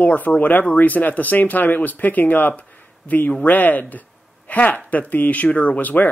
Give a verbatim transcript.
or for whatever reason, at the same time it was picking up the red hat that the shooter was wearing.